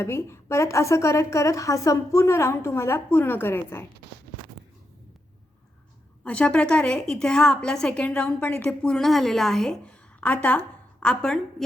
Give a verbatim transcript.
परत असं करत करत हा संपूर्ण राऊंड तुम्हाला पूर्ण करायचा आहे. अशा प्रकारे इथे हा आपला सेकंड राऊंड पण इथे पूर्ण झालेला आहे. आता आपण